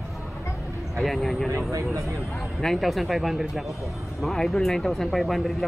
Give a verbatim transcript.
Ayan, yan, yun. nine thousand five hundred lang. Mga idol, nine thousand five hundred lang.